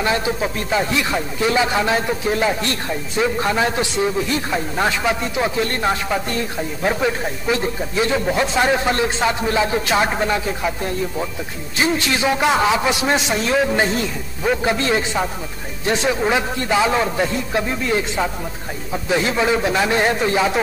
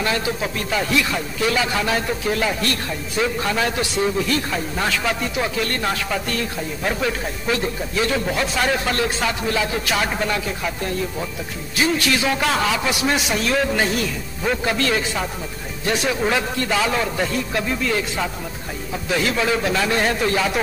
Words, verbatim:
खाना है तो पपीता ही खाई, केला खाना है तो केला ही खाई, सेब खाना है तो सेब ही खाई, नाशपाती तो अकेली नाशपाती ही खाइए, भरपेट खाइए, कोई दिक्कत। ये जो बहुत सारे फल एक साथ मिला के चाट बना के खाते हैं, ये बहुत तकलीफ। जिन चीजों का आपस में संयोग नहीं है वो कभी एक साथ मत खाइए। जैसे उड़द की दाल और दही कभी भी एक साथ मत खाइए। अब दही बड़े बनाने हैं तो या तो